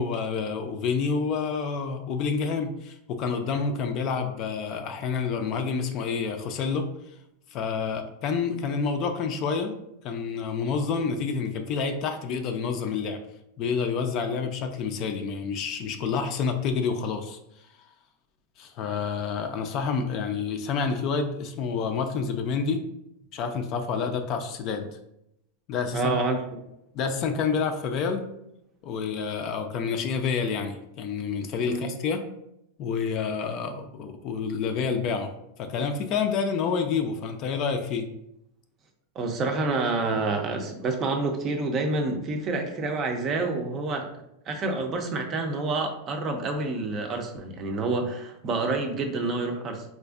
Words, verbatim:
و- وفيني و- وبلينجهام. وكان قدامهم كان بيلعب آه، احيانا المهاجم اسمه ايه خوسيلو. فكان كان الموضوع كان شويه كان منظم، نتيجه ان كان في لعيب تحت بيقدر ينظم اللعب، بيقدر يوزع اللعب بشكل مثالي، م- مش مش كلها حسنه بتجري وخلاص. فانا صراحه يعني سامع ان في واد اسمه مارتن زوبيميندي، مش عارف انت تعرفه ولا لا، ده بتاع سوسيداد. ده اساسا اه عارفه. ده اساسا كان بيلعب في ريال و... او كان من ناشئين ريال، يعني كان من فريق الكاستيا و... والريال باعه، فكلام في كلام ده ان هو يجيبه، فانت ايه رايك فيه؟ هو الصراحة أنا س- بسمع عنه كتير، ودايما في فرق كتير أوي عايزاه، وهو آخر أخبار سمعتها إن هو قرب أوي لأرسنال، يعني إن هو بقى قريب جدا إن هو يروح أرسنال.